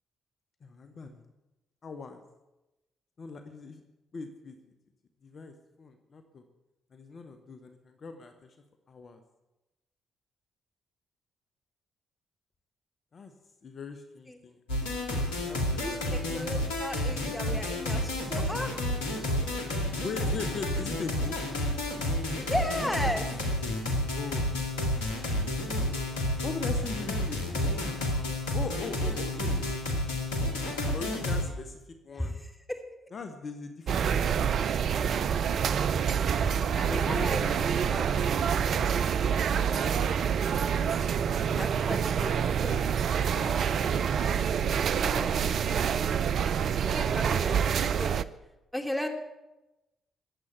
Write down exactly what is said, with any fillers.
ẹ wàá gbà mí. Hours. Not like if, if wait, wait, wait, wait, wait. Device, phone, laptop, and it's none of those, and it can grab my attention for hours. That's a very strange See, thing. this technological age that we are in now, so ah, Wait, wait, wait. Is it a book? yes, Oh, what did I say you read? Oh, oh, oh, okay. I already that specific one. That's there's a different one. okay, let